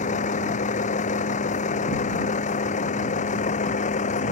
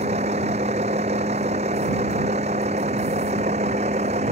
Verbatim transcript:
(no speech)